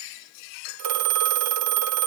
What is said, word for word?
(no speech)